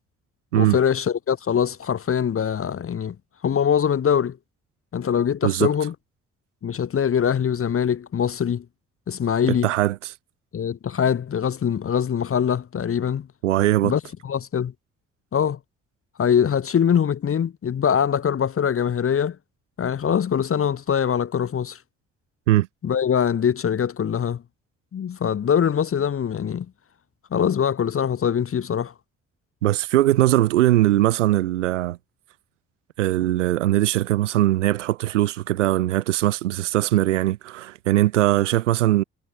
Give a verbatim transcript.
امم. وفرق الشركات خلاص حرفيا بقى، يعني هما معظم الدوري. انت لو جيت تحسبهم بالظبط. مش هتلاقي غير اهلي وزمالك مصري اسماعيلي اتحاد. اتحاد غزل غزل المحلة تقريبا. بس وهيهبط. خلاص كده. اه. هي... هتشيل منهم اتنين يتبقى عندك اربع فرق جماهيرية. يعني خلاص كل سنة وانت طيب على الكرة في مصر. امم. باقي بقى أندية شركات كلها. فالدوري المصري ده م- يعني خلاص بقى كل سنة احنا طيبين فيه بصراحة. بس في وجهة نظر بتقول ان ال- مثلا ال- ال- الانديه الشركات مثلا ان هي بتحط فلوس وكده، وان هي بتستثمر بتستثمر يعني. يعني انت شايف مثلا